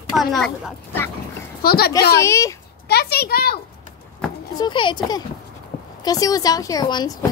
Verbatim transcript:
Oh no. Hold up, Gussie. John. Gussie, go. It's okay. It's okay. Gussie was out here once.